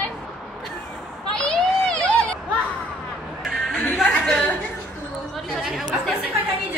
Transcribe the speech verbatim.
Baik. Di mana? Di situ. Apa sih panjang hijau?